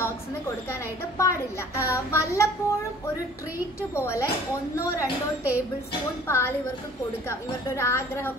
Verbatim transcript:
ഡോഗ്സിന് കൊടുക്കാനായിട്ട് പാടില്ല. വല്ലപ്പോഴും ഒരു ട്രീറ്റ് പോലെ ഒന്നോ രണ്ടോ ടേബിൾ സ്പൂൺ പാൽ ഇവർക്ക് കൊടുക്കാം, ഇവരുടെ ഒരു ആഗ്രഹം